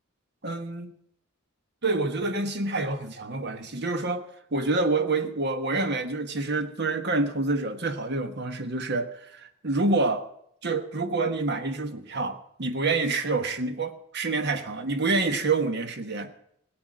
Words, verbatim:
嗯，对，我觉得跟心态有很强的关系。就是说，我觉得我我我我认为，就是其实作为个人投资者，最好的一种方式就是，如果就如果你买一只股票，你不愿意持有十年，我十年太长了，你不愿意持有五年时间，